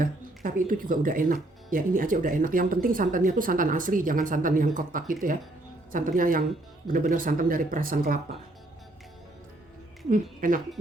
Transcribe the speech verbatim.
Tapi itu juga udah enak. Ya ini aja udah enak. Yang penting santannya tuh santan asli, jangan santan yang kotak gitu ya. Santannya yang benar-benar santan dari perasan kelapa. Hmm, enak.